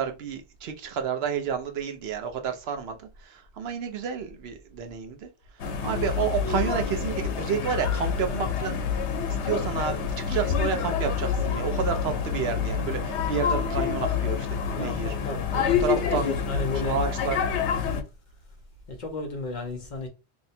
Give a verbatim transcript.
bir çekiç kadar da heyecanlı değildi yani. O kadar sarmadı. Ama yine güzel bir deneyimdi. Abi o, o kanyona kesinlikle git. Özellikle var ya, kamp yapmak falan istiyorsan abi çıkacaksın oraya, kamp yapacaksın. Yani o kadar tatlı bir yerdi yani. Böyle bir yerden kanyon akıyor işte. Nehir. Bu taraftan ağaçlar. Ya çok övdüm böyle hani insanı